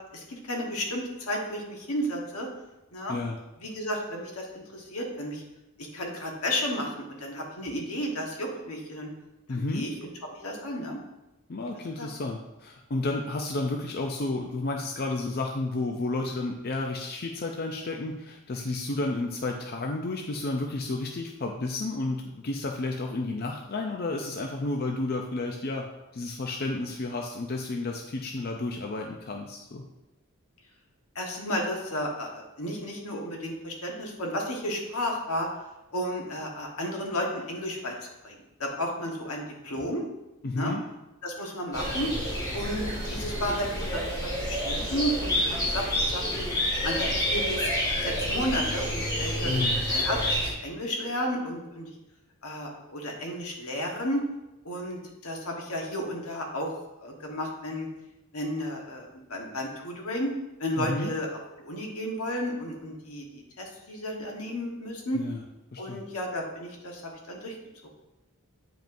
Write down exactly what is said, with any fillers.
es gibt keine bestimmte Zeit, wo ich mich hinsetze, ne? Ja. Wie gesagt, wenn mich das interessiert, wenn mich ich kann grad Wäsche machen und dann habe ich 'ne Idee, das juckt mich, dann dann gehe Mhm. ich und schaue mir das an, ne? Ah, okay, Ganz klar. interessant. Und dann hast du dann wirklich auch so du meintest grade so Sachen, wo wo Leute dann eher richtig viel Zeit reinstecken. Das liest du dann in zwei Tagen durch? Bist du dann wirklich so richtig verbissen und gehst da vielleicht auch in die Nacht rein oder ist es einfach nur, weil du da vielleicht, ja, dieses Verständnis für hast und deswegen das viel schneller durcharbeiten kannst, so? Erst mal das, äh, äh, nicht nicht nur unbedingt Verständnis von was ich hier sprach, war, um, äh, äh, anderen Leuten Englisch beizubringen. Da braucht man so ein Diplom, ne? Mhm. Das muss man machen und dieses war halt geschrieben und ich habe gesagt, man hat vier bis sechs Monate und ich denke, Mhm. na ja, das ist Englisch lernen und und ich äh, oder Englisch lehren und das habe ich ja hier und da auch, äh, gemacht, wenn wenn, äh, äh, beim beim Tutoring, wenn Mhm. Leute auf die Uni gehen wollen und und die die Tests, die sie dann da nehmen Ja, müssen. Und verstehe. ja, da bin ich das habe ich dann durchgezogen.